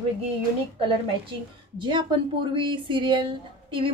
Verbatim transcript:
वेगळी unique colour matching जे आपण पूर्वी सिरियल टीव्ही